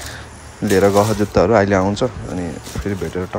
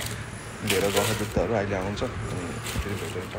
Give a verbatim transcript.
लिएर गएको जुत्ताहरू अहिले आउँछ अनि फेरि भेटेर